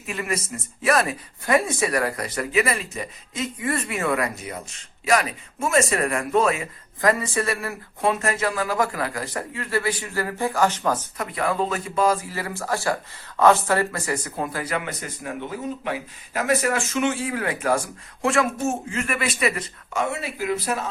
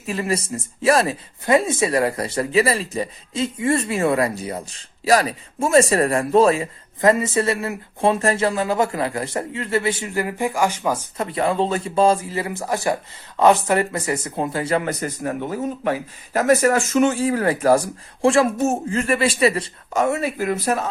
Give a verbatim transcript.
dilimdesiniz. Yani fen liseleri arkadaşlar genellikle ilk yüz bin öğrenciyi alır. Yani bu meseleden dolayı fen liselerinin kontenjanlarına bakın arkadaşlar. yüzde beşin üzerini pek aşmaz. Tabii ki Anadolu'daki bazı illerimizi aşar. Arz talep meselesi, kontenjan meselesinden dolayı unutmayın. Yani mesela şunu iyi bilmek lazım. Hocam bu yüzde beş nedir? Örnek veriyorum sen